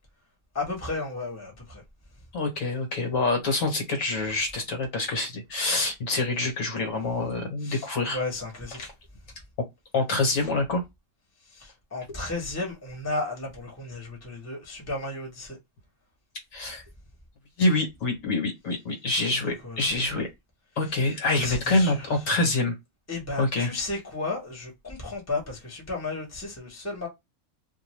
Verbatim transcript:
À peu près, en vrai, ouais, à peu près. Ok, ok. Bah, de toute façon, de ces quatre, je, je testerai parce que c'est une série de jeux que je voulais vraiment euh, découvrir. Ouais, c'est un classique. En, en treizième, on a quoi? En treizième, on a, là pour le coup, on y a joué tous les deux, Super Mario Odyssey. Oui, oui, oui, oui, oui, oui, oui, j'ai Donc joué, voilà. j'ai joué. Ok. Ah, ils le mettent C'est quand même en, sûr. en treizième. Et bah, Ok. tu sais quoi? Je comprends pas parce que Super Mario Odyssey, c'est le seul Mario